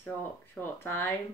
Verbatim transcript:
short, short time.